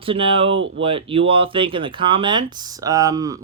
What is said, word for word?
to know what you all think in the comments. Um,